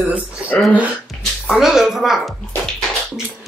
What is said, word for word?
Mm. I know they'll come out.